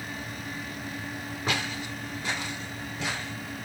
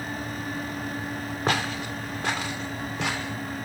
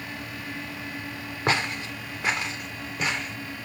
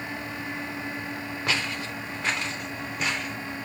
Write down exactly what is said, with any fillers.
(no speech)